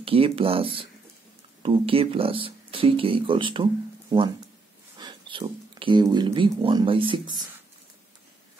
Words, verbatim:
k plus two k plus three k equals to one. So k will be one by six.